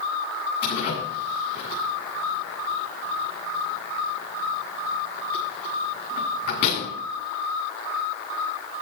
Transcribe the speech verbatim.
(no speech)